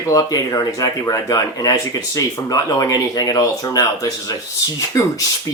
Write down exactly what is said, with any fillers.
people updated on exactly what I've done, and as you can see, from not knowing anything at all till now, this is a huge speed